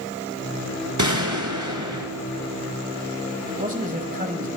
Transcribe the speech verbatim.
Wasn't as if cutting